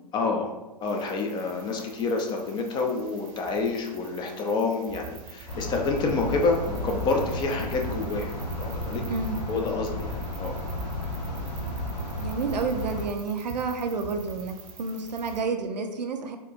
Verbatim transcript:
آه، آه الحقيقة ناس كتيرة استخدمتها والتعايش والاحترام، يعني استخدمت الموهبة وكبّرت فيها حاجات جوايا، واخدة بالِك؟ إمم. هو ده قصدي يعني، آه. جميل أوي بجد، يعني حاجة حلوة برضه إنك تكون مستمع جيد للناس، في ناس أح